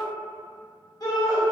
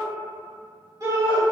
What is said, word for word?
(no speech)